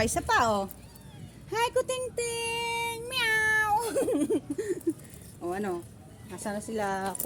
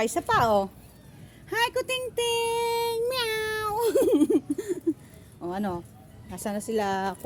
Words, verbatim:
Isa pa, oh. Hi, Kutingting! Meow! O, ano? Nasaan na sila?